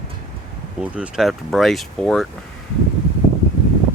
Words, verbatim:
We'll just have to brace for it.